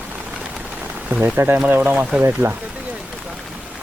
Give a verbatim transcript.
तर एका टायमाला एवढा मासा भेटला.